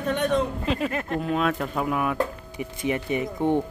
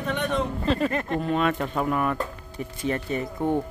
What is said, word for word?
cú mua cho sau nó thịt xìa chế cú